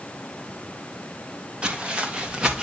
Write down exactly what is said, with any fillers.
(no speech)